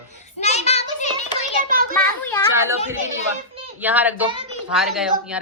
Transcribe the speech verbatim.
नहीं मामू से नहीं कोई मामू यहाँ चलो फिर यहाँ रख दो, हार गए हो यहाँ।